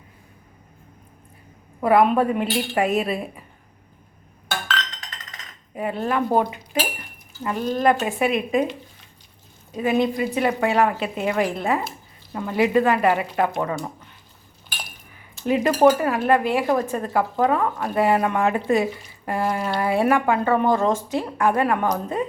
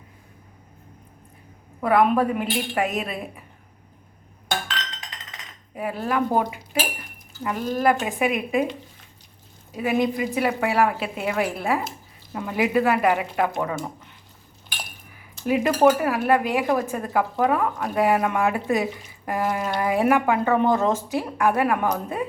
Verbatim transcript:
ஒரு ஐம்பது மில்லி தயிர் எல்லாம் போட்டுட்டு நல்லா பெசரிட்டு, இதை நீ ஃப்ரிட்ஜில் இப்போலாம் வைக்க தேவையில்லை, நம்ம லிட்டு தான் டைரெக்டாக போடணும். லிட்டு போட்டு நல்லா வேக வச்சதுக்கப்புறம் அந்த நம்ம அடுத்து என்ன பண்ணுறோமோ ரோஸ்டிங், அதை நம்ம வந்து